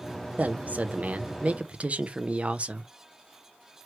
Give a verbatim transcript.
Then, said the man, make a petition for me also.